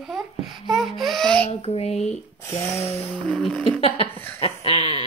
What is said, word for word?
Have a great day.